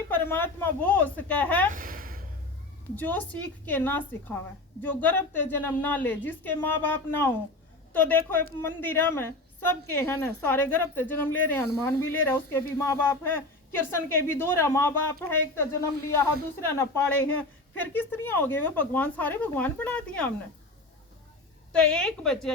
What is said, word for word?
परमात्मा वो हो सका है जो सीख के ना सिखावे, जो गर्भ ते जन्म ना ले, जिसके माँ बाप ना हो। तो देखो मंदिर में सबके है ना, सारे गर्भ ते जन्म ले रहे हैं, हनुमान भी ले रहा है, उसके भी माँ बाप है, कृष्ण के भी दोहरा माँ बाप है, एक तो जन्म लिया है, दूसरा न पाले हैं, फिर किस तरह हो गए वो भगवान, सारे भगवान बना दिया हमने। तो एक बच्चे